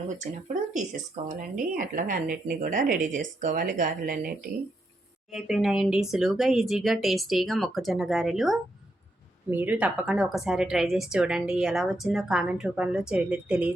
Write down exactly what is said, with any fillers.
వచ్చినప్పుడు తీసేసుకోవాలండి. అట్లాగే అన్నిటినీ కూడా రెడీ చేసుకోవాలి గారెలు అన్నిటి అయిపోయినాయండి. సులువుగా ఈజీగా టేస్టీగా మొక్కజొన్న గారెలు మీరు తప్పకుండా ఒకసారి ట్రై చేసి చూడండి. ఎలా వచ్చిందో కామెంట్ రూపంలో తెలియ